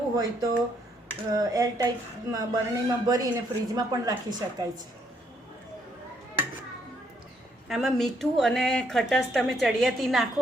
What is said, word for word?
હોય તો એરટાઈટ બરણીમાં ભરીને ફ્રીજમાં પણ રાખી શકાય છે. આમાં મીઠું અને ખટાશ તમે ચડિયાતી નાખો